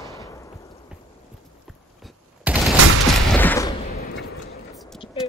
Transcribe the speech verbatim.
(no speech)